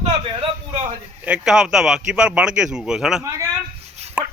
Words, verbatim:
ਪਿਆ ਦਾ ਪੂਰਾ ਹਜੇ ਇੱਕ ਹਫ਼ਤਾ ਬਾਕੀ ਪਰ ਬਣ ਕੇ ਸੂ ਕੁਛ ਹਨਾ। ਮੈਂ ਕਿਹਾ